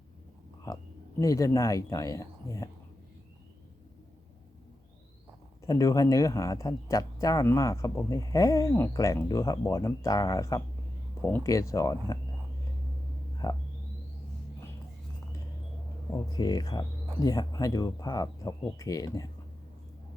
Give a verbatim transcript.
ครับนี่ด้านหน้าอีกหน่อยฮะนี่ฮะท่านดูค่ะเนื้อหาท่านจัดจ้านมากครับองค์นี้แห้งแกร่งดูครับบ่อน้ำตาครับผงเกสรครับโอเคครับนี่ฮะให้ดูภาพโอเคเนี่ย